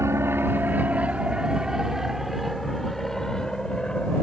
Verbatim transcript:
(no speech)